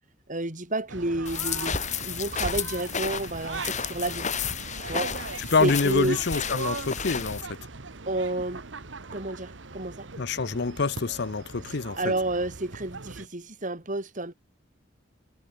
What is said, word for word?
Heu, je dis pas que les les les ils vont travailler directement, bah, en fait, sur l'avion, tu vois? Tu parles C'est d'une que évolution au sein de l'entreprise, là, en fait? Hem, comment dire? Comment ça? Un changement de poste au sein de l'entreprise, en fait? Alors, heu, c'est très difficile. Si c'est un poste un